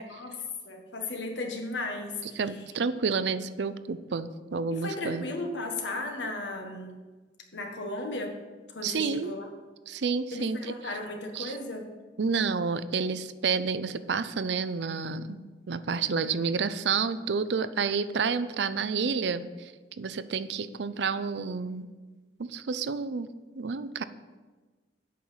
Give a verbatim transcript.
Nossa, facilita demais. Fica tranquila, né, despreocupa com E foi algumas coisas. tranquilo passar na na Colômbia, quando você chegou lá? Sim, sim, Eles sim. perguntaram muita coisa? Não, eles pedem, você passa, né, na, na parte lá de imigração e tudo, aí para entrar na ilha, que você tem que comprar um, como se fosse um, não é um, ca-